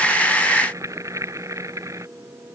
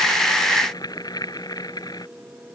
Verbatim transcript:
(no speech)